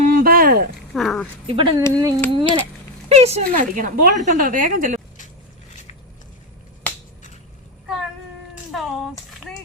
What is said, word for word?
ഇവിടെ നിന്ന് ഇങ്ങനെ പീശൊന്ന് അടിക്കണം. ബോൾ എടുത്തോണ്ടോ, വേഗം ചെല്ലും. കണ്ടോ